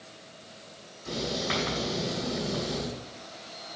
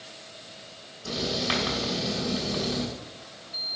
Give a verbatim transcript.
(no speech)